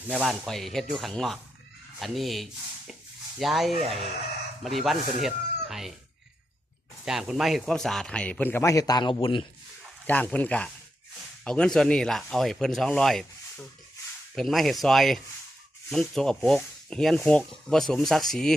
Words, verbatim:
แม่บ้านข่อยเฮ็ดอยู่ข้างนอกอันนี้ย้ายไอ้มณีวันเพิ่นเฮ็ดให้จ้างเพิ่นมาเฮ็ดความสะอาดให้เพิ่นก็มาเฮ็ดตางเอาบุญจ้างเพิ่นก็เอาเงินส่วนนี้ล่ะเอาให้เพิ่นสองร้อยเพิ่นมาเฮ็ดซอยมันสกปรกเฮียนหกบ่สมศักดิ์ศรี